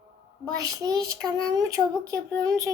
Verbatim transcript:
Başlayış kanalımı çabuk yapıyorum çünkü